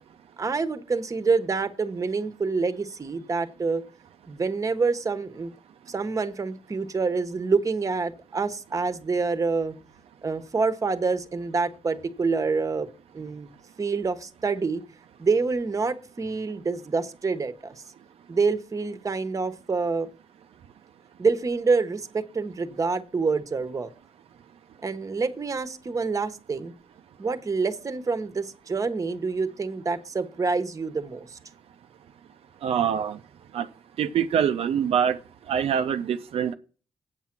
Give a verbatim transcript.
I would consider that a meaningful legacy that uh, whenever some someone from future is looking at us as their uh, uh, forefathers in that particular uh, mm, field of study, they will not feel disgusted at us. They'll feel kind of uh, they'll feel a respect and regard towards our work. And let me ask you one last thing. What lesson from this journey do you think that surprised you the most? Uh, a typical one, but I have a different